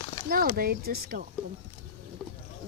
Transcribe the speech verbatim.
No, they just got them.